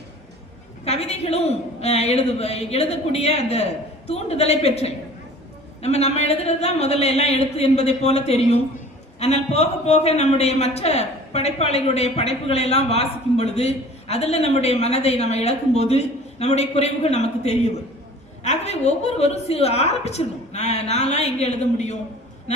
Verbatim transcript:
கவிதைகளும் எழுது எழுதக்கூடிய அந்த தூண்டுதலை பெற்றேன். நம்ம நம்ம எழுதுறது தான் முதல்ல எல்லாம் எழுத்து என்பதை போல தெரியும். ஆனால் போக போக நம்முடைய மற்ற படைப்பாளிகளுடைய படைப்புகளை எல்லாம் வாசிக்கும் பொழுது அதுல நம்முடைய மனதை நம்ம இழக்கும் போது நம்முடைய குறைவுகள் நமக்கு தெரியும். ஆகவே ஒவ்வொருவரும் ஆரம்பிச்சிடணும். நான் நான்லாம் எங்க எழுத முடியும்,